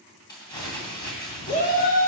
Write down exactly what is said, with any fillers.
Woo!